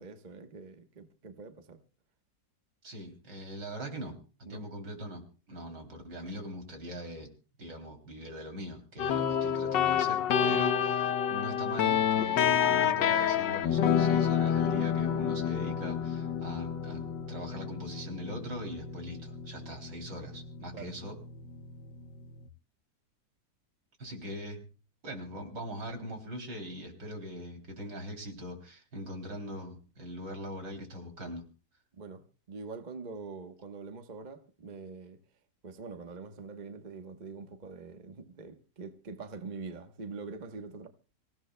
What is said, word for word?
eso, ¿eh? Que, que, que puede pasar. Sí, eh, la verdad que no, a tiempo ¿No? completo no. No, no, porque a mí lo que me gustaría es, digamos, vivir de lo mío, que es lo que estoy tratando de hacer, pero no está mal que, que uno pueda decir, bueno, son seis horas del día que uno se dedica a, a trabajar la composición del otro y después listo, ya está, seis horas. Más que Claro. eso. Así que, bueno, va- vamos a ver cómo fluye y espero que, que tengas éxito encontrando el lugar laboral que estás buscando. Bueno, yo igual cuando, cuando hablemos ahora, me, pues bueno, cuando hablemos la semana que viene te digo, te digo un poco de, de qué, qué pasa con mi vida, si logré conseguir otro trabajo.